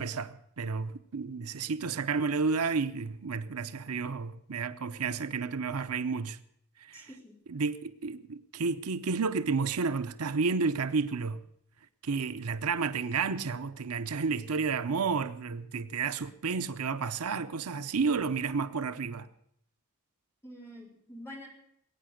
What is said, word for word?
esa, pero necesito sacarme la duda y, bueno, gracias a Dios me da confianza que no te me vas a reír mucho. De, ¿qué, qué, qué es lo que te emociona cuando estás viendo el capítulo? Que la trama te engancha, vos te enganchás en la historia de amor, te, te da suspenso, qué va a pasar, cosas así, o lo miras más por arriba. Mm, bueno,